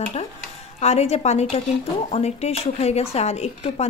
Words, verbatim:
আর এই যে পানিটা কিন্তু অনেকটাই শুকিয়ে গেছে আর একটু পানি